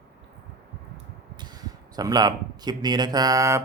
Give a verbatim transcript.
สำหรับคลิปนี้นะครับ